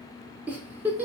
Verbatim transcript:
(no speech)